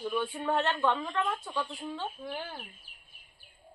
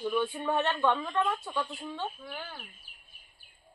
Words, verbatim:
রসুন ভাজার গন্ধটা পাচ্ছ কত সুন্দর। হুম